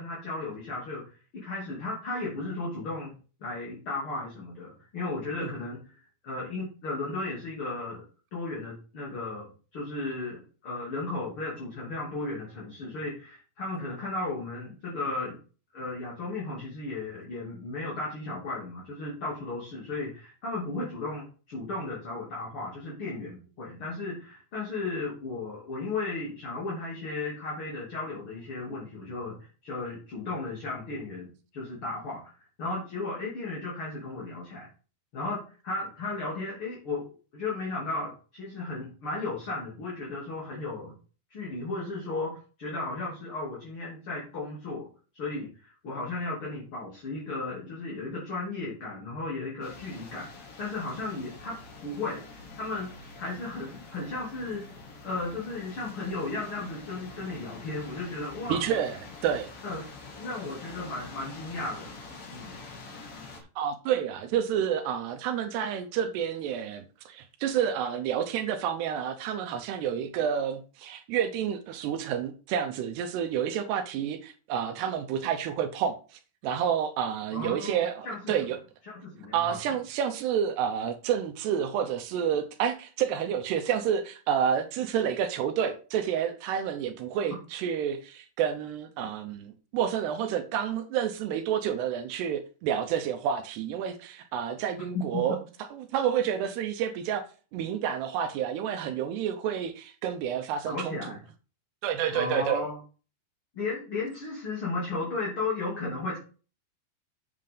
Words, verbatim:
他交流一下，所以一开始他他也不是说主动来搭话还是什么的，因为我觉得可能呃英呃伦敦也是一个多元的那个就是呃人口非常组成非常多元的城市，所以他们可能看到我们这个呃亚洲面孔其实也也没有大惊小怪的嘛，就是到处都是，所以他们不会主动主动的找我搭话，就是店员不会，但是但是我我因为想要问他一些咖啡的交流的一些问题，我就就主动的向店员就是搭话，然后结果哎店员就开始跟我聊起来，然后他他聊天哎我我就没想到其实很蛮友善的，不会觉得说很有距离，或者是说觉得好像是哦我今天在工作，所以我好像要跟你保持一个就是有一个专业感，然后有一个距离感，但是好像也他不会，他们还是很很像是呃就是像朋友一样这样子跟跟你聊天，我就觉得哇，的确对，嗯，那我觉得蛮蛮惊讶的。哦，对啊，就是啊、呃，他们在这边也。就是呃聊天的方面啊，他们好像有一个约定俗成这样子，就是有一些话题啊、呃，他们不太去会碰，然后啊、呃、有一些、哦、对有啊、呃、像像是呃政治或者是哎这个很有趣，像是呃支持哪个球队这些，他们也不会去跟嗯、呃、陌生人或者刚认识没多久的人去聊这些话题，因为啊、呃、在英国他他们会觉得是一些比较敏感的话题啦，因为很容易会跟别人发生冲突。对对对对对，哦、连连支持什么球队都有可能会